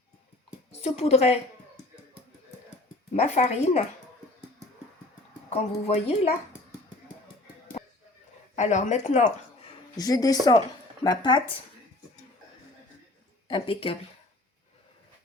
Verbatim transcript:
saupoudrer ma farine, comme vous voyez là. Alors maintenant, je descends ma pâte. Impeccable.